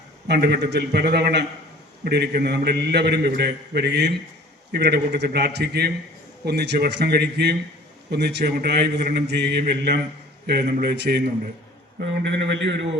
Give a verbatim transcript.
ആണ്ടുവട്ടത്തിൽ പലതവണ ഇവിടെ ഇരിക്കുന്ന നമ്മളെല്ലാവരും ഇവിടെ വരികയും ഇവരുടെ കൂട്ടത്തിൽ പ്രാർത്ഥിക്കുകയും ഒന്നിച്ച് ഭക്ഷണം കഴിക്കുകയും ഒന്നിച്ച് മിഠായി വിതരണം ചെയ്യുകയും എല്ലാം നമ്മൾ ചെയ്യുന്നുണ്ട്. അതുകൊണ്ട് ഇതിന് വലിയൊരു